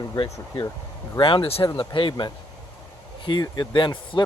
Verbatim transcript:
grapefruit here, ground his head on the pavement, he it then flipped